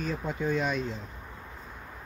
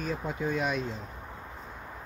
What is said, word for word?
Ia poate o ia el.